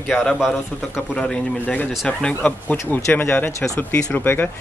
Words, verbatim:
ग्यारह बारह सौ तक का पूरा रेंज मिल जाएगा। जैसे अपने अब कुछ ऊंचे में जा रहे हैं, छः सौ तीस रुपये का